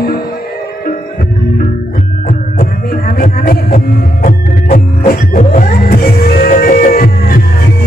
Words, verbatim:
Amin, amin, amin.